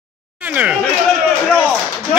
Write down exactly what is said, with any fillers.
Nu!